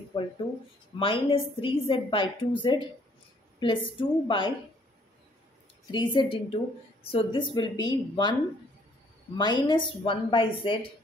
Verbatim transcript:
equal to minus three z by two z plus two by three z into, so this will be one minus one by z